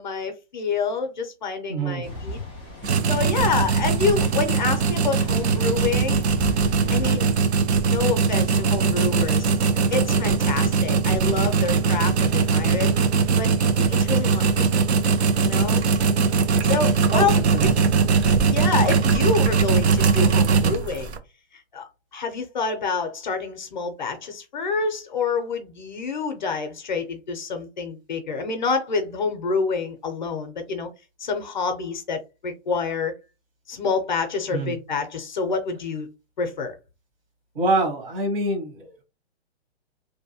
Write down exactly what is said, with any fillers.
my feel, just finding Mhm. my beat. So yeah, and you when you ask me about home brewing, I mean, no offense to home brewers, it's fantastic. I love their craft and admire it, but it's really not for me, you know. So well, if yeah, if you were going to do home brewing, uh, have you thought about starting small batches first, or would you dive straight into something bigger? I mean, not with home brewing alone, but you know, some hobbies that require small batches or Mm. big batches. So, what would you prefer? Well, I mean,